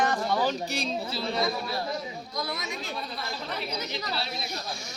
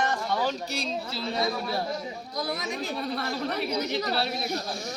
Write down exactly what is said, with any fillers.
sound king